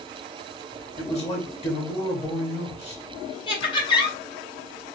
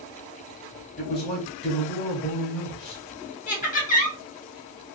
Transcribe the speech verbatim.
It was like in Aurora Borealis.